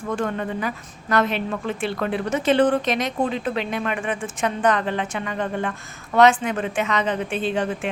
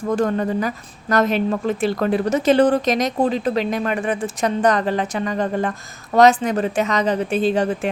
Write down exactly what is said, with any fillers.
ಬೋದು ಅನ್ನೋದನ್ನು ನಾವು ಹೆಣ್ಮಕ್ಳು ತಿಳ್ಕೊಂಡಿರ್ಬೋದು. ಕೆಲವರು ಕೆನೆ ಕೂಡಿಟ್ಟು ಬೆಣ್ಣೆ ಮಾಡಿದ್ರೆ ಅದು ಚೆಂದ ಆಗಲ್ಲ, ಚೆನ್ನಾಗಾಗಲ್ಲ, ವಾಸನೆ ಬರುತ್ತೆ, ಹಾಗಾಗುತ್ತೆ ಹೀಗಾಗುತ್ತೆ